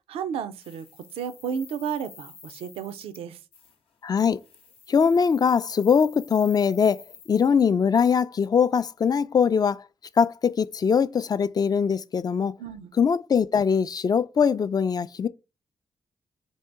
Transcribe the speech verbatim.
判断するコツやポイントがあれば教えてほしいです。はい。表面がすごく透明で、色にムラや気泡が少ない氷は比較的強いとされているんですけども、うん、曇っていたり白っぽい部分やひび